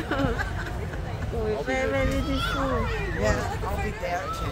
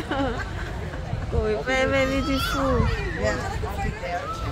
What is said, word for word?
我被被被去付。